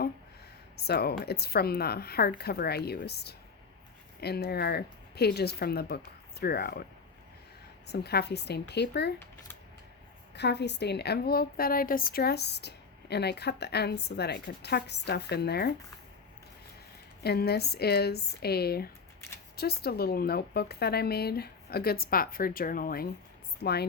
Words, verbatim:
So it's from the hardcover I used. And there are pages from the book throughout. Some coffee stained paper, coffee stained envelope that I distressed, and I cut the ends so that I could tuck stuff in there. And this is a just a little notebook that I made, a good spot for journaling. It's lined